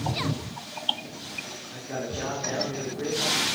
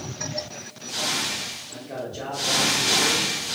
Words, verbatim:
I've got a job.